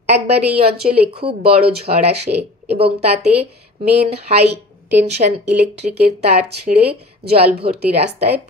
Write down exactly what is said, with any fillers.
একবার এই অঞ্চলে খুব বড় ঝড় আসে এবং তাতে মেন হাই টেনশন ইলেকট্রিকের তার ছিঁড়ে জল ভর্তি রাস্তায়